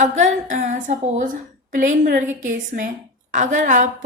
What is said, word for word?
अगर suppose plane mirror के case में अगर आप